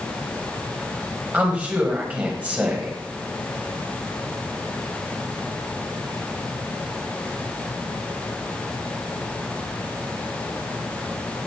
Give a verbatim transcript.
I'm sure I can't say.